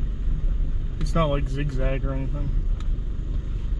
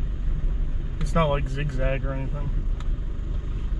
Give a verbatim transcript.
It's not like zigzag or anything.